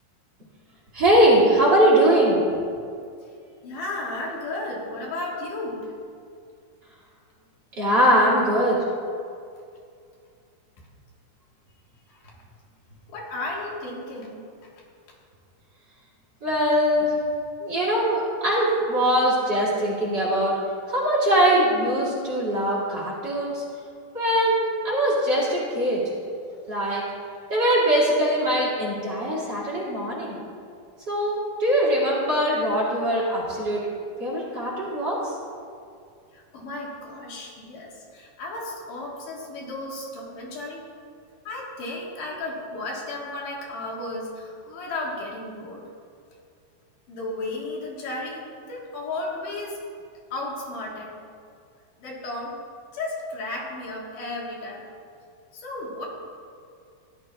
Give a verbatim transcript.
Hey, how are you doing? Yeah, I'm good. What about you? Yeah, I'm good. What are you thinking? Well, you know, I was just thinking about how much I used to love cartoons when I was just a kid. Like, they were basically my entire Saturday morning. So, do you remember what your absolute favorite cartoon was? Oh my gosh, yes. I was obsessed with those Tom and Jerry. I think I could watch them for like hours without getting bored. The way the Jerry, they always outsmarted. The Tom just cracked me up every time. So what?